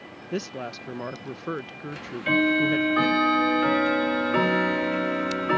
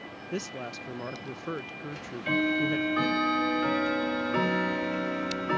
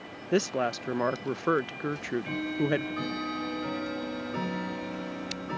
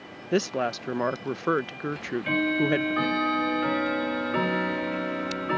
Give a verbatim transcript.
This last remark referred to Gertrude, who had